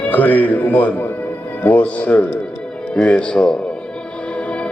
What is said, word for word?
그리움은 무엇을 위해서